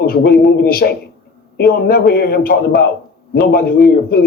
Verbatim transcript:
was really moving and shaking. You don't never hear him talk about nobody who you're affiliated